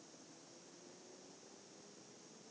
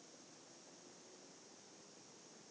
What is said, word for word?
(no speech)